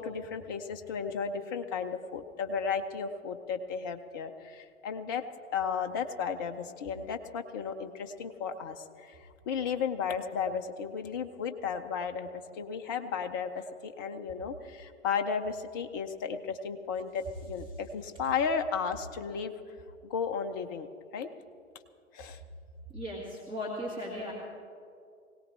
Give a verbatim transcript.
to different places to enjoy different kind of food, the variety of food that they have there. And that's uh, that's biodiversity, and that's what, you know, interesting for us. We live in biodiversity, we live with biodiversity, we have biodiversity, and you know, biodiversity is the interesting point that, you know, inspire us to live, go on living, right? Yes, what you said, yeah.